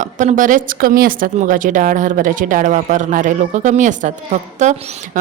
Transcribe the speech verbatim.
पण बरेच कमी असतात. मुगाची डाळ हरभऱ्याची डाळ वापरणारे लोक कमी असतात. फक्त